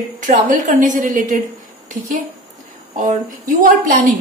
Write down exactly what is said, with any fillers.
Travel करने से related, ठीक है। और यू आर प्लानिंग